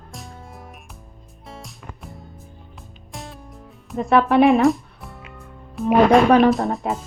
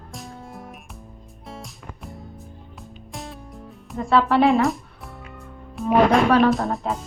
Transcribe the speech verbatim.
जसं आपण आहे ना मोदक बनवतो ना त्याच